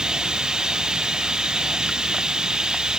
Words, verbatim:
(no speech)